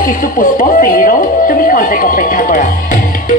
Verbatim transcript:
কিছু পুষ্প চিঙি লওঁ, তুমি খন্তেক অপেক্ষা কৰা।